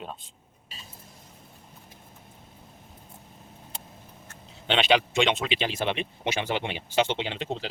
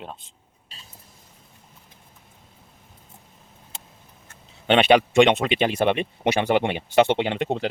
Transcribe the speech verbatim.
Biraz. Mana shu joydan qurilib ketganligi sababli mashinamiz zavat bo'lmagan. Start stop qo'yganimizda Cobalt'lar